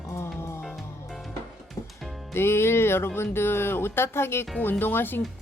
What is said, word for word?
어... 내일 여러분들 옷 따뜻하게 입고 운동화 신고